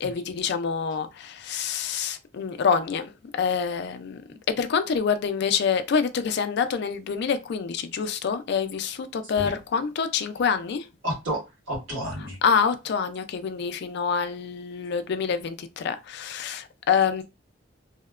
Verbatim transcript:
eviti, diciamo, rogne. Eh, e per quanto riguarda invece, tu hai detto che sei andato nel duemilaquindici, giusto? E hai vissuto per sì. quanto? cinque anni? otto, otto anni. Ah, otto anni, ok, quindi fino al duemilaventitré. Um,